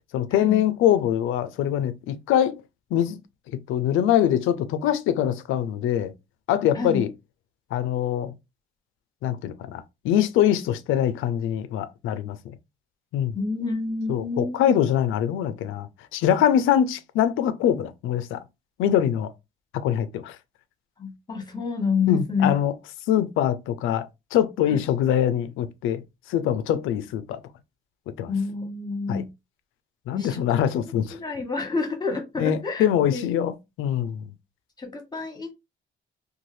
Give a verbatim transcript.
その天然酵母は、それはね、一回水、えっと、ぬるま湯でちょっと溶かしてから使うので、あとやっぱはい。り、あの、なんていうのかな、イーストイーストしてない感じにはなりますね。う。うんーそう、ん。北海道じゃないの、あれどこだっけな。白神山地なんとか酵母だ。思い出した。緑の箱に入ってます。あ、そうなんうですん。あね。の、スーパーとか、ちょっといい食材屋に売って、スーパーもちょっといいスーパーとか売ってうーます。はい。ん。なんでそんな話をするんですか。嫌いはね、でも美味しいえ、よ。うん。食パン一